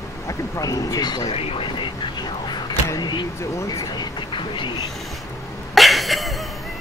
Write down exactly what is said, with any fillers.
I can probably take like ten dudes at once.